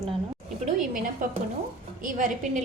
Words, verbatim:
ఇప్పుడు ఈ మినపప్పును ఈ వరిపిండి